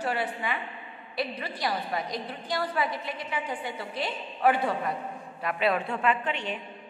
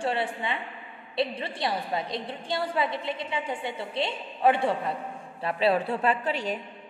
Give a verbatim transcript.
ચોરસના એક તૃતીયાંશ ભાગ. એક તૃતીયાંશ ભાગ એટલે કેટલા થશે? તો કે અડધો ભાગ. તો આપણે અડધો ભાગ કરીએ